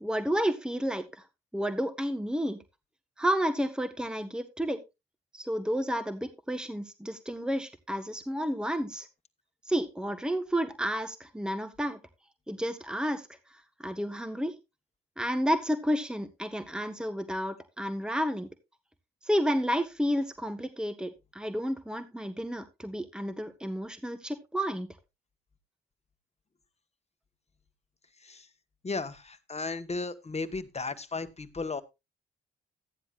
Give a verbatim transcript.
What do I feel like? What do I need? How much effort can I give today? So, those are the big questions distinguished as the small ones. See, ordering food asks none of that. It just asks, are you hungry? And that's a question I can answer without unraveling. See, when life feels complicated, I don't want my dinner to be another emotional checkpoint. Yeah, and uh, maybe that's why people